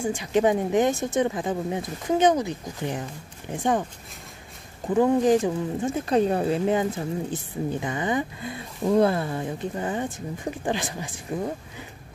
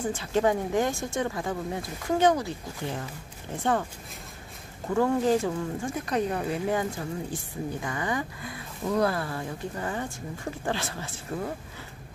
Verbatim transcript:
작게 봤는데 실제로 받아보면 좀 큰 경우도 있고 그래요. 그래서 그런 게 좀 선택하기가 애매한 점은 있습니다. 우와, 여기가 지금 흙이 떨어져 가지고